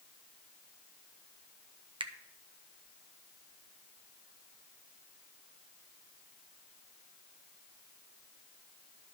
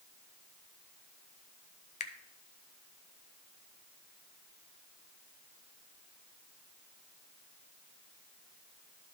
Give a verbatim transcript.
(no speech)